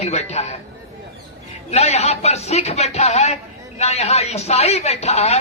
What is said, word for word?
बैठा है, न यहाँ पर सिख बैठा है, न यहाँ ईसाई बैठा है।